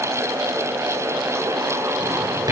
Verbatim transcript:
(no speech)